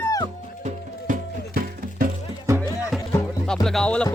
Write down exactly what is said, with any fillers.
आपल्या गावाला